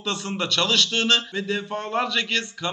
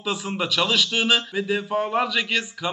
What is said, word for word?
noktasında çalıştığını ve defalarca kez